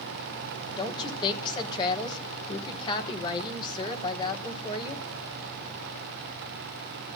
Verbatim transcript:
Don't you think, said Traddles, you could copy writing, sir, if I got them for you?